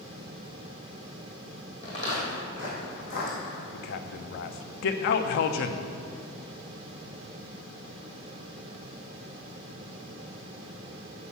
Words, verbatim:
Captain Rat. Get out, Helgen!